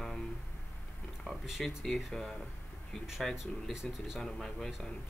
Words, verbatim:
um, I appreciate if uh, you try to listen to the sound of my voice and